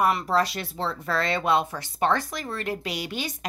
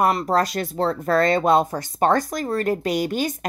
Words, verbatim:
um, brushes work very well for sparsely rooted babies